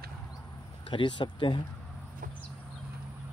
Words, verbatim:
खरीद सकते हैं।